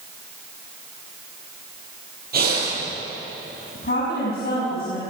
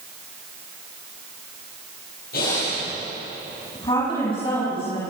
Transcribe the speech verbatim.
Prophet himself was